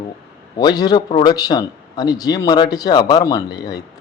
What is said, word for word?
Y zero production आणि जी मराठीचे आभार मानले आहेत.